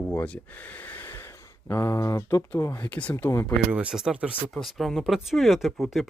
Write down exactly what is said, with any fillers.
увазі. А, тобто, які симптоми з'явилися? Стартер справно працює, типу, ти